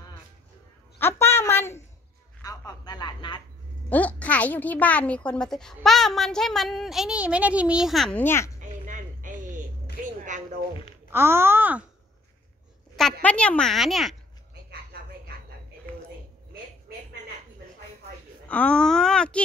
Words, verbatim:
อ่ะป้ามันเอาออกตลาดนัดเออขายอยู่ที่บ้านมีคนมาซื้อป้ามันใช่มันไอ้นี่ไหมเนี่ยที่มีหำเนี่ยไอ้นั่นไอ้กลิ้งกลางดงอ๋อกัดปะเนี่ยหมาเนี่ยไม่กัดเราไม่กัดเราไปดูสิเม็ดเม็ดมันน่ะที่มันค่อยๆอยู่อ๋อ